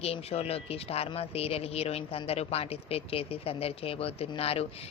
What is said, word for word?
Game షోలోకి star మా serial heroines అందరూ participate చేసి సందడి చేయబోతున్నారు.